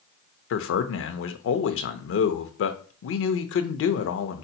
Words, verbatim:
Sir Ferdinand was always on the move, but we knew he couldn't do it all